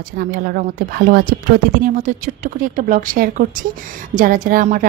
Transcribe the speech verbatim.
আছেন আমি আল্লাহর রহমতে ভালো আছি। প্রতিদিনের মতো ছোট্ট করে একটা ব্লগ শেয়ার করছি। যারা যারা আমার